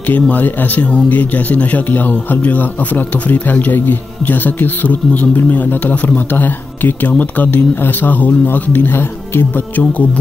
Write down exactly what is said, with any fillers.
के मारे ऐसे होंगे जैसे नशा किया हो, हर जगह अफरा तफरी फैल जाएगी। जैसा कि सूरत मुज़म्मिल में अल्लाह ताला फरमाता है कि क़यामत का दिन ऐसा होलनाक दिन है कि बच्चों को